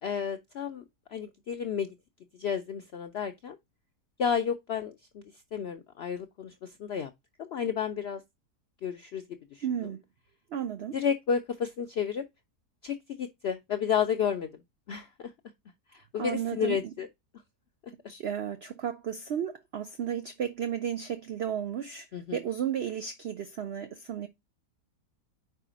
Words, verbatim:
Eee, tam, hani, "Gidelim mi, gid gideceğiz değil mi sana?" derken, "Ya, yok ben şimdi istemiyorum." Ayrılık konuşmasını da yaptık ama, hani, ben biraz görüşürüz gibi düşündüm. Hımm. Anladım. Direkt böyle kafasını çevirip çekti gitti ve bir daha da görmedim. Bu beni sinir Anladım. etti. Ç eee, çok haklısın. Aslında hiç beklemediğin şekilde olmuş Hı ve hı. uzun bir ilişkiydi sanı sanı